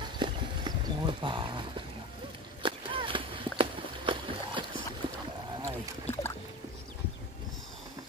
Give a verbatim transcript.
Opa! Ai.